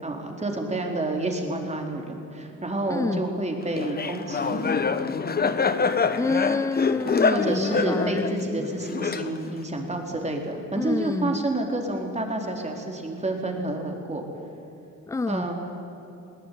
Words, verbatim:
呃，各种各样的也喜欢他的人，然后就嗯。会被攻击。或者是嗯。被自己的自信心影响到之类的，反正就发嗯。生了各种大大小小事情，分分合合过。嗯。呃